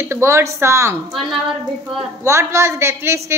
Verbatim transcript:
with bird song. One hour before. What was deathly still?